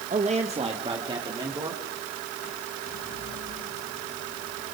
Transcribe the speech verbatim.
A landslide, cried Captain Endor.